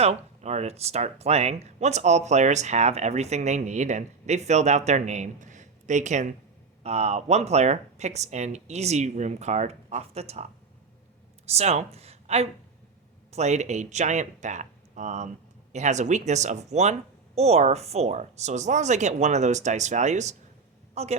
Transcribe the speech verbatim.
So, in order to start playing, once all players have everything they need and they've filled out their name, they can, uh, one player picks an easy room card off the top. So, I played a giant bat. Um, it has a weakness of one or four. So as long as I get one of those dice values, I'll get